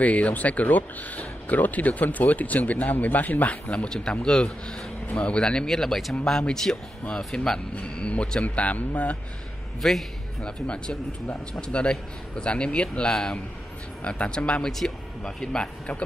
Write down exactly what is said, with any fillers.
Về dòng xe Cross, Cross thì được phân phối ở thị trường Việt Nam với ba phiên bản là một chấm tám G mà với giá niêm yết là bảy trăm ba mươi triệu. À, phiên bản một chấm tám V là phiên bản trước chúng ta trước mắt chúng ta đây có giá niêm yết là tám trăm ba mươi triệu, và phiên bản cao cấp